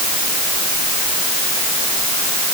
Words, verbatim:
(no speech)